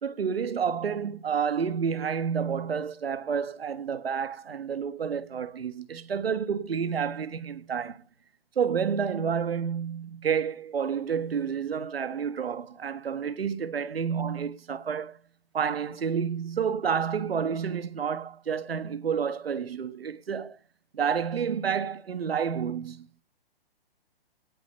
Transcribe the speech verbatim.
So tourists often uh, leave behind the bottles, wrappers, and the bags, and the local authorities struggle to clean everything in time. So when the environment get polluted, tourism revenue drops, and communities depending on it suffer financially. So plastic pollution is not just an ecological issue; it's a directly impact in livelihoods.